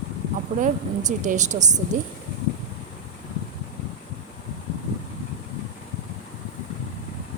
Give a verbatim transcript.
అప్పుడే మంచి టేస్ట్ వస్తుంది.